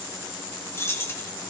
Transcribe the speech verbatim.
(no speech)